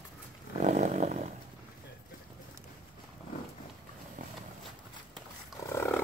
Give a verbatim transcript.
(no speech)